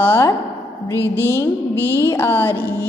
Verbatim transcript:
are breathing, B R E